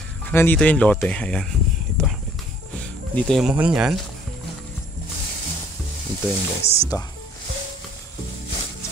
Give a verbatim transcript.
Hanggang dito yung lote. Ayan. Dito. Dito yung muhon yan. Dito yun guys. Ito.